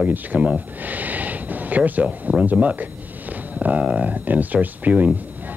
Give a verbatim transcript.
luggage to come off. Carousel runs amok uh, and it starts spewing